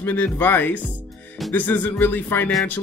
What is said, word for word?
advice. This isn't really financial